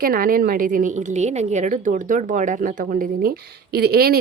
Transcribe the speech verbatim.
ಅದಕ್ಕೆ ನಾನೇನು ಮಾಡಿದ್ದೀನಿ, ಇಲ್ಲಿ ನನಗೆ ಎರಡು ದೊಡ್ಡ ದೊಡ್ಡ ಬಾರ್ಡರ್ನ ತೊಗೊಂಡಿದ್ದೀನಿ. ಇದು ಏನಿದೆ